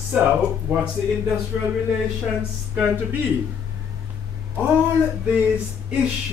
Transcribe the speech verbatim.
So, what's the industrial relations going to be? All these issues